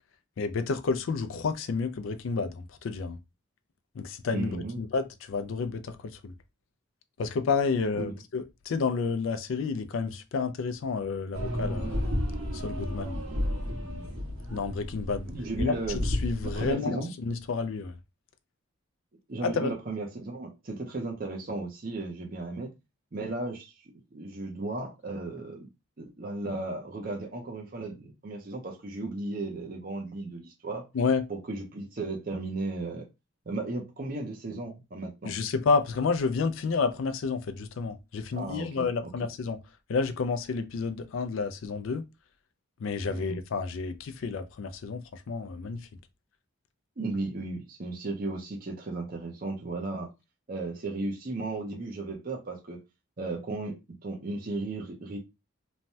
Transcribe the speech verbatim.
Mais Better Call Saul, je crois que c'est mieux que Breaking Bad, hein, pour te dire, hein. Donc si t'as aimé Breaking Hmm. Bad, tu vas adorer Better Call Saul. Parce que pareil, euh, parce que, tu sais, dans le- la série, il est quand même super intéressant, euh, l'avocat, là, Saul Goodman, dans Breaking Bad. J'ai Et vu là, tu le- suis la première vraiment saison. son histoire à lui, ouais. Ah, J'avais t'as vu la vu? première saison, c'était très intéressant aussi, et j'ai bien aimé. Mais là, je, suis- je dois euh, la, la regarder encore une fois la première saison parce que j'ai oublié les, les grandes lignes de l'histoire Ouais, pour que je puisse euh, terminer. euh, ma- Il y a combien de saisons hein, je maintenant? sais pas, parce que moi, je viens de finir la première saison, en fait, justement. J'ai fini Ah, hier ok, euh, la ok. première saison. Et là, j'ai commencé l'épisode un de la saison deux. Mais j'avais, Mhm. enfin, j'ai kiffé la première saison, franchement, euh, magnifique. Oui, oui, oui, c'est une série aussi qui est très intéressante. Voilà, Euh, c'est réussi. Moi, au début, j'avais peur parce que euh, quand on- une série